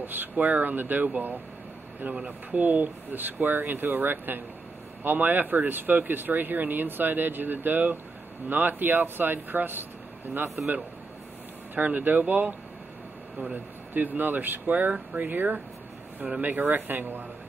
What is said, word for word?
square on the dough ball, and I'm going to pull the square into a rectangle. All my effort is focused right here on the inside edge of the dough, not the outside crust and not the middle. Turn the dough ball. I'm going to do another square right here. I'm going to make a rectangle out of it.